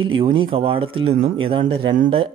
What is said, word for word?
യൂണി കവാടത്തിൽ നിന്നും ഏതാണ്ട് രണ്ട്